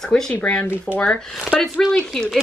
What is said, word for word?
Squishy brand before, but it's really cute. It's